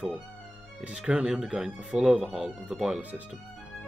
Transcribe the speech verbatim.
four. It is currently undergoing a full overhaul of the boiler system.